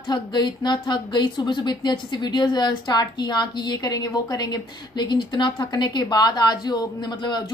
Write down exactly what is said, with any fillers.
थक गई, इतना थक गई। सुबह सुबह इतनी अच्छी सी वीडियो स्टार्ट की, हाँ कि ये करेंगे वो करेंगे, लेकिन इतना थकने के बाद आज मतलब